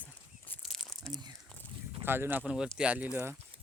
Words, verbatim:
आणि खालून आपण वरती आलेलो आहोत.